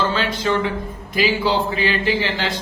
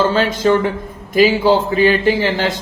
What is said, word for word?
Government should think of creating a national